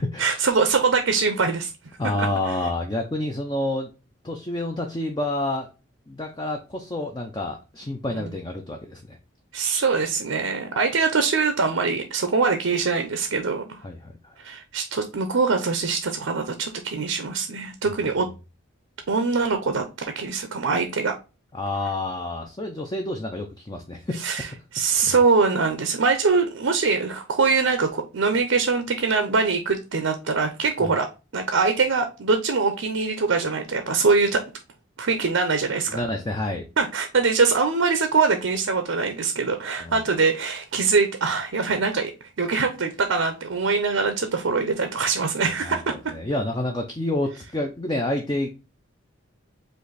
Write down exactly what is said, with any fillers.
そこ、そこだけ心配です。ああ、逆にその、年上の立場だからこそ、なんか心配になる点があるってわけですね。そうですね。相手が年上だとあんまりそこまで気にしないんですけど、はいはいはい。人、向こうが年下とかだとちょっと気にしますね。う特にお、ん。女の子だったら気にするかも、相手が。ああ、それ女性同士なんかよく聞きますね。そうなんです。まあ一応、もし、こういうなんかこう、ノミニケーション的な場に行くってなったら、結構はい。ほら、なんか相手がどっちもお気に入りとかじゃないと、やっぱそういうた雰囲気にならないじゃないですか。ならないですね。はい。なんで、ちょっとあんまりそこまで気にしたことないんですけど、うん。後で気づいて、あ、やばい、なんか余計なこと言ったかなって思いながらちょっとフォロー入れたりとかしますね。なるほどですね。いや、なかなか気をつけ、ね、相手